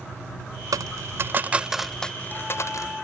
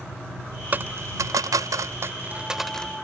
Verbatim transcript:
(no speech)